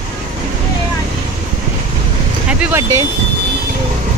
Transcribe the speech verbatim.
Happy birthday.